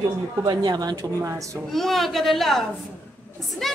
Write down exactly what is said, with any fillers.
Yo mukubanya abantu mu maaso. Mwagala love.